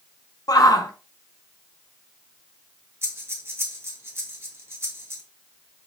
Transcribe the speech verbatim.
Fuck!